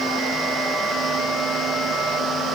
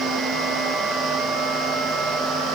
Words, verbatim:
(no speech)